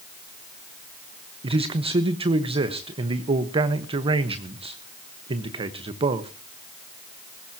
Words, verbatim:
It is considered to exist in the organic derangements indicated above.